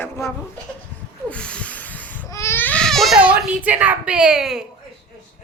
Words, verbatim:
বাবু কোথাও নিচে নামবে।